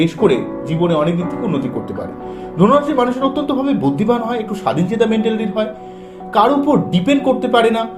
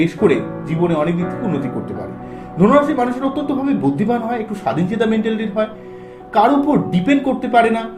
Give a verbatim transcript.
বেশ করে জীবনে অনেক দিক থেকে উন্নতি করতে পারে। ধনুরাশির মানুষের অত্যন্তভাবে বুদ্ধিমান হয়, একটু স্বাধীনচেতা মেন্টালিটির হয়, কার উপর ডিপেন্ড করতে পারে না,